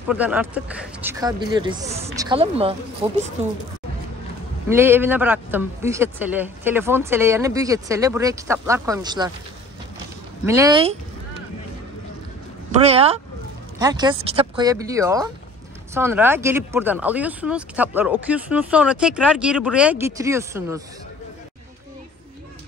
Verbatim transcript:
Buradan artık çıkabiliriz. Çıkalım mı? Wo bist du? Mile'yi evine bıraktım. Büyüketeli. Telefon tele yerine Büyüketeli. Buraya kitaplar koymuşlar. Mile, buraya herkes kitap koyabiliyor. Sonra gelip buradan alıyorsunuz. Kitapları okuyorsunuz. Sonra tekrar geri buraya getiriyorsunuz.